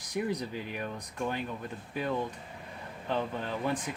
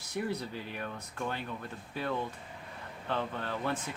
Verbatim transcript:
series of videos going over the build of a one sixty